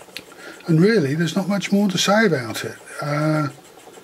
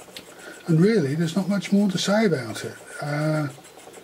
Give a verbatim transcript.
And really there's not much more to say about it. Uh,